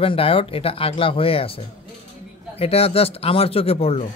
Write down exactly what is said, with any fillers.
Diode এটা আগলা হয়ে আছে, এটা জাস্ট আমার চোখে পড়লো।